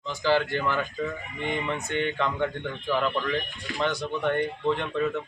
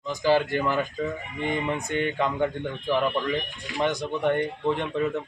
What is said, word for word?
नमस्कार, जय महाराष्ट्र. मी मनसे कामगार जिल्हा सचिव आरा पडोळे. माझ्यासोबत आहे बहुजन परिवर्तन